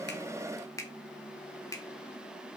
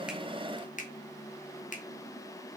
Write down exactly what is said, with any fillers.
(no speech)